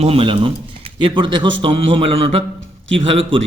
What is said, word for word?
মেলানো। এরপর দেখো স্তম্ভ মেলানোটা কিভাবে করি।